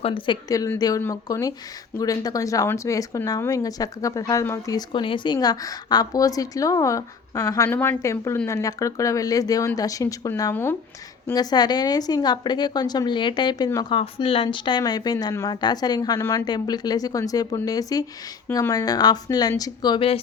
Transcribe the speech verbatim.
కొంత శక్తి ఉన్న దేవుని మొక్కుకొని గుడి అంతా కొంచెం రౌండ్స్ వేసుకున్నాము. ఇంకా చక్కగా ప్రసాదం అవి తీసుకొనేసి ఇంకా ఆపోజిట్లో హనుమాన్ టెంపుల్ ఉందండి, అక్కడికి కూడా వెళ్ళేసి దేవుని దర్శించుకున్నాము. ఇంకా సరే అనేసి ఇంకా అప్పటికే కొంచెం లేట్ అయిపోయింది, మాకు ఆఫ్టర్నూన్ లంచ్ టైం అయిపోయింది అనమాట. సరే ఇంకా హనుమాన్ టెంపుల్కి వెళ్ళేసి కొంచెంసేపు ఉండేసి ఇంకా మన ఆఫ్టర్నూన్ లంచ్కి గోబీ రైస్